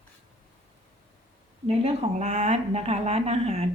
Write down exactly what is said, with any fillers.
ในเรื่องของร้านนะคะร้านอาหาร